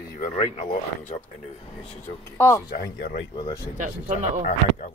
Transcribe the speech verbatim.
You've been writing a lot of things up to now. He says, okay. Oh. He says, I think you're right with this. He says, I, I think I'll